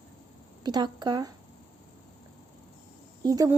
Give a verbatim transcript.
Bir dakika. İyi de bu